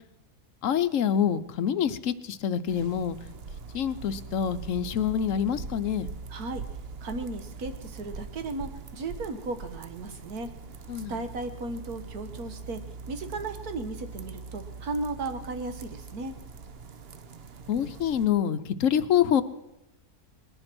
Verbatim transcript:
アイデアを紙にスケッチしただけでも、きちんとした検証になりますかね？はい、紙にスケッチするだけでも十分効果がありますね。うん、伝えたいポイントを強調して身近な人に見せてみると反応がわかりやすいですね。コーヒーの受け取り方法